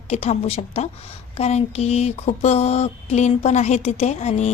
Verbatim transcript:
की थांबू शकता, कारण की खूप क्लीन पण आहे तिथे आणि